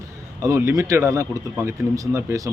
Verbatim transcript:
அதுவும் லிமிட்டடாக தான் கொடுத்துருப்பாங்க. இத்தனை நிமிஷம் தான் பேச